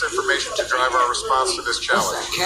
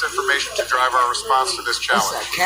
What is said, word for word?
Information to drive our response to this challenge.